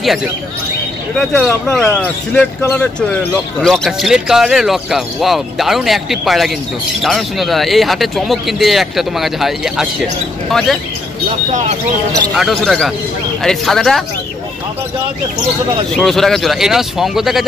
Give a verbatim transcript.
কি আছে এটা হচ্ছে আপনার সিলেট কালারের লক্কা লক্কা সিলেট কালারের লক্কা ওয়াও দারুণ অ্যাক্টিভ পায়রা কিন্তু দারুণ সুন্দর দাদা এই হাটে চমক কিন্তু একটা তোমার কাছে আজকে আছে আঠারোশো টাকা আর এই সাদাটা ষোলোশো টাকা জোড়া এটা শঙ্কর দেখা